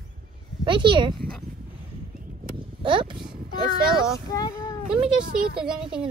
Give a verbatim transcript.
Right here. Oops, it fell off. Let me just see if there's anything in